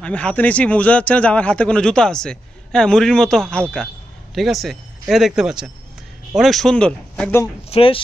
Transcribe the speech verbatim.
আমি হাতে নিয়েছি, বোঝা যাচ্ছে না যে আমার হাতে কোনো জুতা আছে। হ্যাঁ, মুড়ির মতো হালকা, ঠিক আছে। এ দেখতে পাচ্ছেন, অনেক সুন্দর, একদম ফ্রেশ।